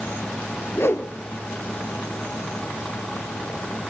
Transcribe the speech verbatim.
(no speech)